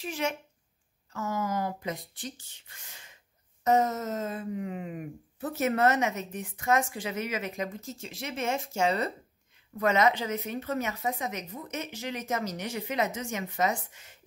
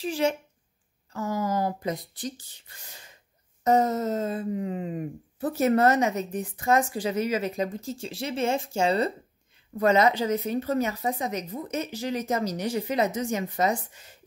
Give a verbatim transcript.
sujet en plastique. Euh, Pokémon avec des strass que j'avais eu avec la boutique G B F K E. Voilà, j'avais fait une première face avec vous et je l'ai terminé. J'ai fait la deuxième face